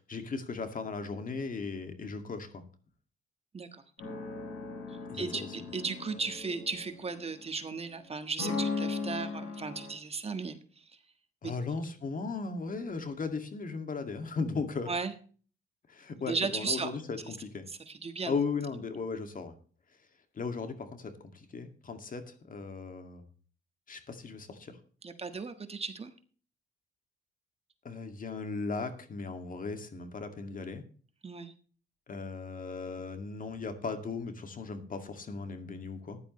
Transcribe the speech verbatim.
J'écris ce que j'ai à faire dans la journée et et je coche, quoi. D'accord. Et Et ça tu et aussi. et du coup, tu fais tu fais quoi de tes journées là? Enfin, je sais que tu te lèves tard, heu, enfin tu disais ça, mais mais Ah là, en ce moment, en vrai, heu, je regarde des films et je vais me balader, hein, donc heu, ouais, ouais, déjà bon tu là, aujourd'hui, ça sors, va être ça ç compliqué. ça fait du bien Ah de oui, oui, non, sortir. dé ouais, ouais, je sors, ouais. Là, aujourd'hui, par contre, ça va être compliqué. trente-sept, heu, je sais pas si je vais sortir. Il y a pas d'eau à côté de chez toi? Heu, il y a un lac, mais en vrai, c'est même pas la peine d'y aller. Ouais. Heu, non, il y a pas d'eau, mais de toute façon, j'aime pas forcément aller me baigner ou quoi.